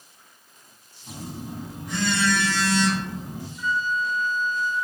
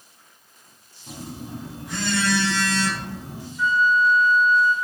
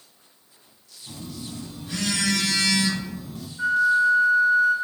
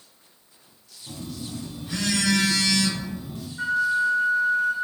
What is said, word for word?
(no speech)